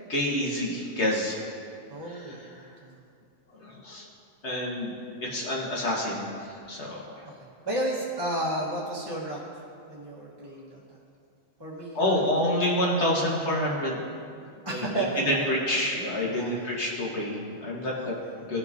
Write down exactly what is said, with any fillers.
K E Z, Kez, Oh, okay. and it's an assassin. So Okay. By the way, s- uh, what was your rank when you were playing Dota? For me, oh, uh, only one thousand four hundred. I, I didn't reach. I didn't reach two K. I'm not that okay. good.